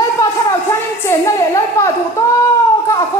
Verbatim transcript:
Lai pa thara chanin chen na le lai pa du to ka akho